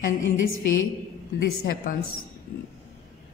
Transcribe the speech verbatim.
and in this way this happens.